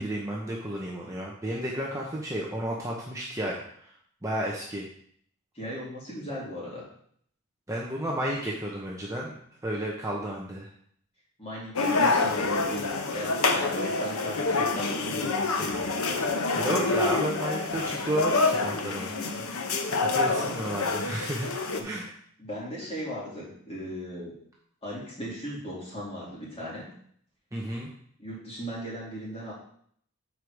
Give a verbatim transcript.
gireyim ben de kullanayım onu ya. Benim de ekran kartım şey on altı altmış Ti. Bayağı eski. Ti olması güzel bu arada. Ben bununla mining yapıyordum önceden. Öyle kaldı bende. Mining Yok ya, ben mining'de çıkıyor. Bende şey vardı. E, R X beş yüz doksan vardı bir tane. Hı hı. Yurt dışından gelen birinden